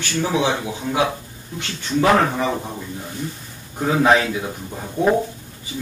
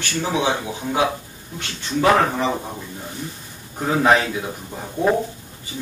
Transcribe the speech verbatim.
육십 넘어가지고 환갑, 육십 중반을 향하고 가고 있는 그런 나이인데도 불구하고